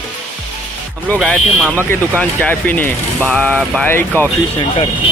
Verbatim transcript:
हम लोग आए थे मामा के दुकान चाय पीने, भाई कॉफ़ी सेंटर।